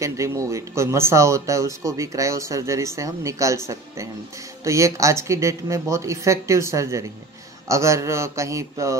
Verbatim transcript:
Can remove it. कोई मसा होता है उसको भी क्रायो सर्जरी से हम निकाल सकते हैं। तो ये आज की डेट में बहुत इफ़ेक्टिव सर्जरी है। अगर कहीं